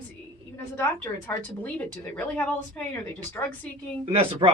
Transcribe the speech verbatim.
Even as a doctor, it's hard to believe it. Do they really have all this pain? Or are they just drug seeking? And that's the problem.